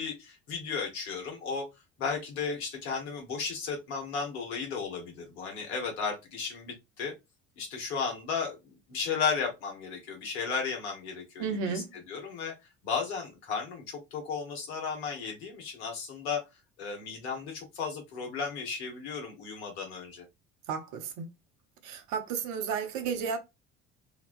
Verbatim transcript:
bir video açıyorum. O belki de işte kendimi boş hissetmemden dolayı da olabilir bu. Hani evet artık işim bitti. İşte şu anda bir şeyler yapmam gerekiyor, bir şeyler yemem gerekiyor Hı gibi hı. hissediyorum ve bazen karnım çok tok olmasına rağmen yediğim için aslında e, midemde çok fazla problem yaşayabiliyorum uyumadan önce. Haklısın. Haklısın, özellikle gece yat